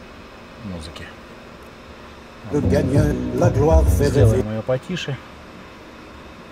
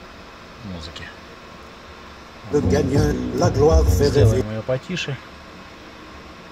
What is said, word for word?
музыки. Сделаем ее потише.